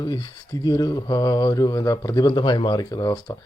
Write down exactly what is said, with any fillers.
സ്ഥിതി ഒരു ഒരു എന്താ പ്രതിബന്ധമായി മാറിക്കുന്ന അവസ്ഥ.